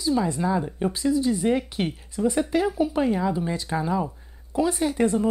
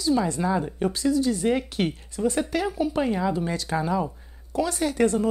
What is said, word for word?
Antes de mais nada, eu preciso dizer que, se você tem acompanhado o Med Canal, com certeza